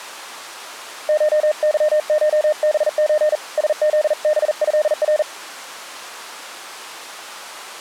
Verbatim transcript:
(no speech)